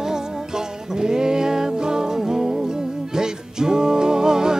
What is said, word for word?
They have gone home. They've joy.